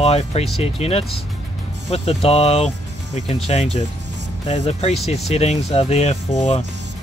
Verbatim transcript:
Five preset units. With the dial we can change it. As the preset settings are there for